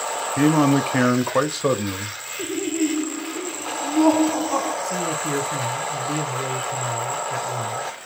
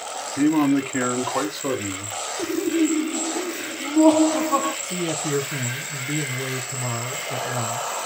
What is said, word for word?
came on the cairn quite suddenly. See if you're being raised tomorrow at lunch.